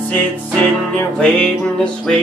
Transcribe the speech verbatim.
Sit, sitting there waiting, just waiting.